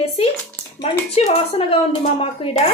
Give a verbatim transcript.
వేసి మంచి వాసనగా ఉంది మా మాకు ఇడ